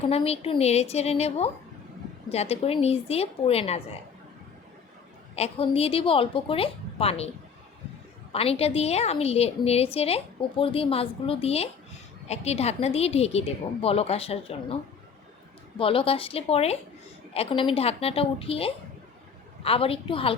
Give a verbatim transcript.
এখন আমি একটু নেড়ে চেড়ে নেব যাতে করে নিচ দিয়ে পুড়ে না যায়। এখন দিয়ে দেব অল্প করে পানি। পানিটা দিয়ে আমি নেড়ে চেড়ে উপর দিয়ে মাছগুলো দিয়ে একটি ঢাকনা দিয়ে ঢেকে দেব বলক আসার জন্য। বলক আসলে পরে এখন আমি ঢাকনাটা উঠিয়ে আবার একটু হালকা